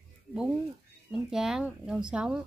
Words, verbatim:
bún, bánh tráng, rau sống.